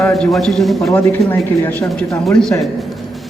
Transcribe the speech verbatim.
जीवाची ज्यांनी पर्वा देखील नाही केली असे आमचे तांबोळी साहेब